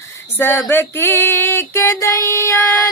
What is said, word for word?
सबकी के दैया